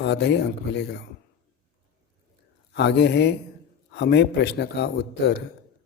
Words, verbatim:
आधा ही अंक मिलेगा। आगे है हमें प्रश्न का उत्तर